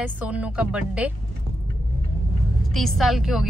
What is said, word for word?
सोनू का बर्थडे, तीस साल की होगी